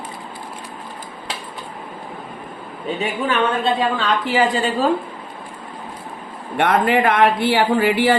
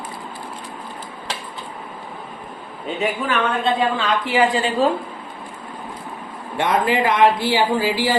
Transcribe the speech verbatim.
এই দেখুন আমাদের কাছে এখন আখি আছে, দেখুন গার্নেট আখি এখন রেডি আছে।